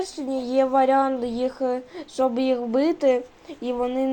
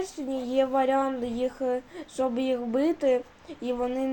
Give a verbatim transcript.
Є варіант їх, щоб їх бити, і вони